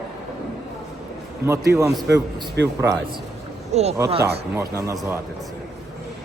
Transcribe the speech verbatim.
мотивам спів... співпраці. О, отак можна назвати це.